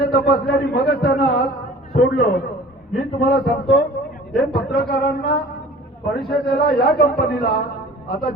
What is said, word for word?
तपासल्याने मगच त्यांना आज सोडलं. मी तुम्हाला सांगतो हे पत्रकारांना परिषदेला या कंपनीला आता